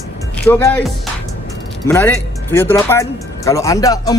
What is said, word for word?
So guys, menarik tujuh puluh delapan. Kalau anda